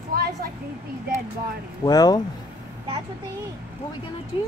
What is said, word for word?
Flies like they eat these dead bodies. Well, that's what they eat. What are we gonna do?